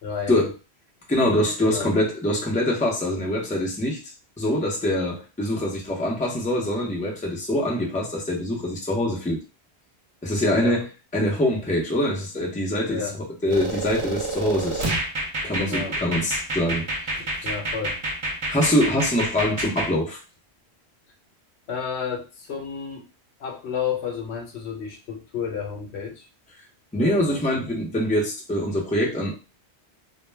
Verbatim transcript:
Du, Weil, genau, du hast, du hast genau. komplett, du hast komplett erfasst. Also eine Website ist nicht so, dass der Besucher sich darauf anpassen soll, sondern die Website ist so angepasst, dass der Besucher sich zu Hause fühlt. Es ist ja Ja, eine, eine Homepage, oder? Es ist äh, die Seite des, ja, äh, die Seite des Zuhauses. Kann man so, ja, kann man es sagen. ja, voll. Hast du, hast du noch Fragen zum Ablauf? Äh, zum Ablauf, also meinst du so die Struktur der Homepage? Nee, also ich meine, wenn, wenn wir jetzt äh, unser Projekt an,